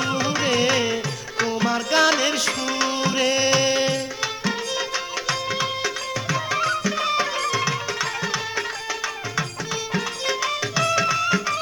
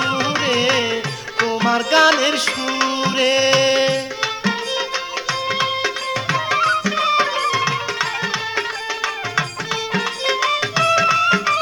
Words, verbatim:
সুরে তোমার গানের সুরে